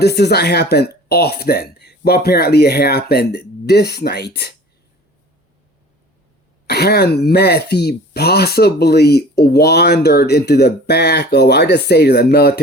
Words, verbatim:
this does not happen often. Well, apparently it happened this night. Han Meth, he possibly wandered into the back of, I just say to the military